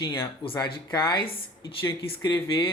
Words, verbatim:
tinha os radicais e tinha que escrever